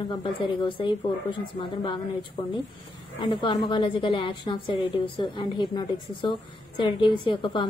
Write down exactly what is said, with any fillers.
కంపల్సరీగా వస్తాయి. Four questions మాత్రం బాగా నేర్చుకోండి. And pharmacological action of sedatives and హిప్నాటిక్స్. So sedatives యొక్క